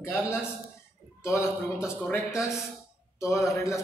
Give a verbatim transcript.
Carlas, todas las preguntas correctas, todas las reglas